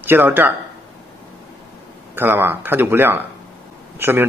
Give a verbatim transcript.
接到这儿，看到吗？它就不亮了，说明